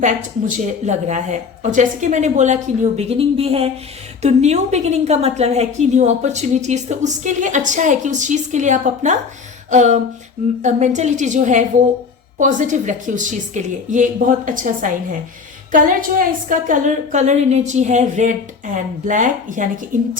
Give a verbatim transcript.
Impact मुझे लग रहा है। और जैसे कि मैंने बोला कि न्यू बिगिनिंग भी है, तो न्यू बिगिनिंग का मतलब है कि न्यू अपॉर्चुनिटीज, तो उसके लिए अच्छा है कि उस चीज के लिए आप अपना मेंटालिटी uh, जो है वो पॉजिटिव रखिए उस चीज के लिए, ये बहुत अच्छा साइन है। कलर जो है इसका कलर कलर एनर्जी है रेड एंड ब्लैक, यानी कि